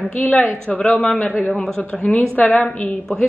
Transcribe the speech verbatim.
tranquila, he hecho bromas, me he reído con vosotros en Instagram y pues